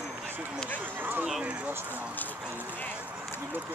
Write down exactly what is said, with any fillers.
sitting at the table in the restaurant, and you look at